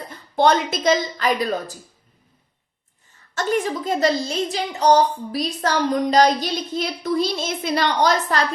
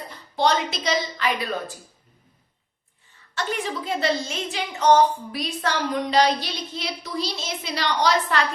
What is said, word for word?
Political ideology. अगली जो book है the legend of Birsa Munda, ये लिखी है तुहिन ए सिन्हा और साथ